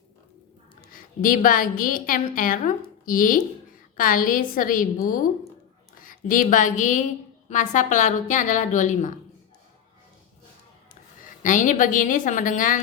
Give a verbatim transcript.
dibagi M R Y kali seribu dibagi masa pelarutnya adalah dua puluh lima. Nah ini bagi ini sama dengan